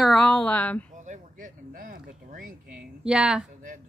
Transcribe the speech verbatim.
They're all, uh... Well, they were getting them done, but the rain came. Yeah. So they had to